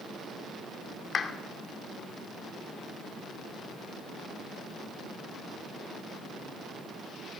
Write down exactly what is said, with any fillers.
(no speech)